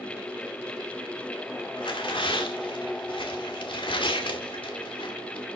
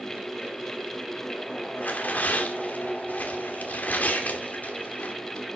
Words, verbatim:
(no speech)